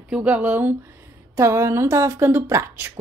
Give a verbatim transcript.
que o galão tava, não tava ficando prático.